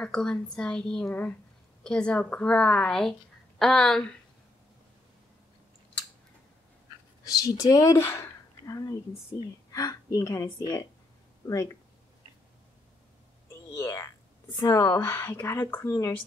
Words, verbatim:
or go inside here because I'll cry. Um, she did, I don't know if you can see it. You can kind of see it. Like, yeah. So I got a cleaner